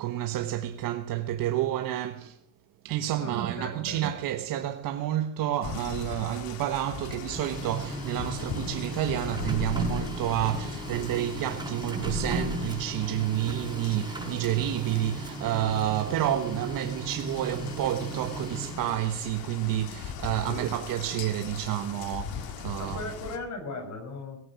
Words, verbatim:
con una salsa piccante al peperone. Insomma, è una cucina che si adatta molto al, al mio palato, che di solito nella nostra cucina italiana tendiamo molto a rendere i piatti molto semplici, genuini, digeribili, uh, però a me mi ci vuole un po' di tocco di spicy, quindi uh, a me fa piacere, diciamo. Uh... Quella coreana, guarda, no?